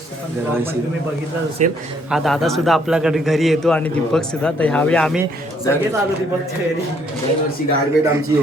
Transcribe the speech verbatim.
तुम्ही बघितलं असेल हा दादा सुद्धा आपल्याकडे घरी येतो आणि दीपक सुद्धा. तर ह्यावेळी आम्ही सगळेच आलो दीपकच्या घरी. दरवर्षी गाडगेट आमची